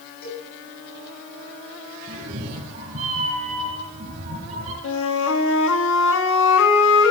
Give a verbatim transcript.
(no speech)